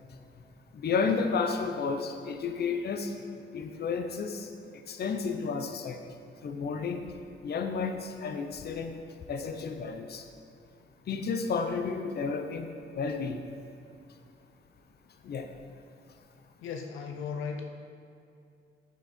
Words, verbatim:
Beyond the classroom walls, educators' influences extends into our society through molding young minds and instilling essential values. Teachers contribute to developing well-being. Yeah. Yes, uh, you're right.